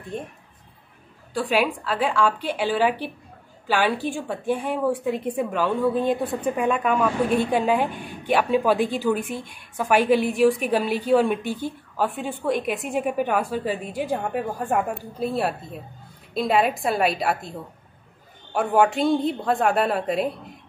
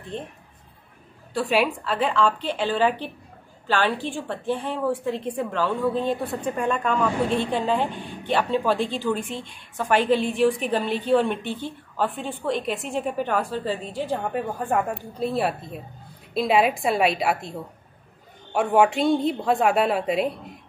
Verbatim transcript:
तो फ्रेंड्स, अगर आपके एलोवेरा के प्लांट की जो पत्तियां हैं वो इस तरीके से ब्राउन हो गई हैं तो सबसे पहला काम आपको यही करना है कि अपने पौधे की थोड़ी सी सफाई कर लीजिए, उसके गमले की और मिट्टी की, और फिर उसको एक ऐसी जगह पे ट्रांसफ़र कर दीजिए जहाँ पे बहुत ज़्यादा धूप नहीं आती है, इनडायरेक्ट सनलाइट आती हो, और वाटरिंग भी बहुत ज़्यादा ना करें,